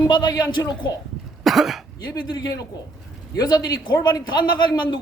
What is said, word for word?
바닥에 앉혀놓고 예배드리게 해놓고 여자들이 골반이 다 나가게 만들고